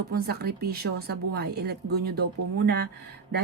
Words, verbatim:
pong sakripisyo sa buhay, i-let go nyo daw po muna dahil